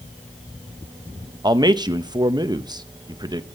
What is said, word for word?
I'll mate you in four moves, he predicted.